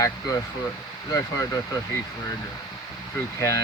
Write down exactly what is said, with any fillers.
Go for, that's where the is for through Canada.